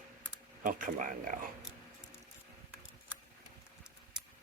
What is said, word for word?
Oh, come on now.